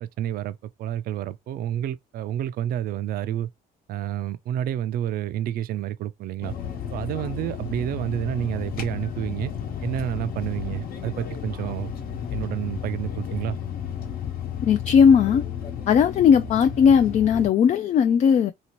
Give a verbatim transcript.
பிரச்சனை வரப்போ, கோளாறுகள் வரப்போ, உங்களுக்கு அ உங்களுக்கு வந்து அது வந்து அறிவு அ முன்னாடியே வந்து ஒரு இண்டிகேஷன் மாரி குடுக்கும் இல்லைங்களா? ஸோ அத வந்து அப்படி ஏதோ வந்ததுன்னா, நீங்க அத எப்படி அணுகுவீங்க? என்னென்னலாம் பண்ணுவீங்க? அத பத்தி கொஞ்சம் என்னுடன் பகிர்ந்து கொள்றீங்களா? நிச்சயமா. அதாவது நீங்க பார்த்தீங்க அப்டின்னா, அந்த உடல் வந்து